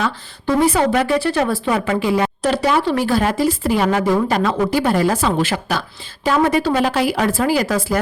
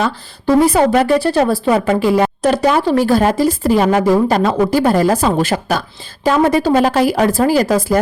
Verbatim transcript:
तुम्ही सौभाग्याच्या ज्या वस्तू अर्पण केल्या तर त्या तुम्ही घरातील स्त्रियांना देऊन त्यांना ओटी भरायला सांगू शकता। त्यामध्ये तुम्हाला काही अडचण येत असल्यास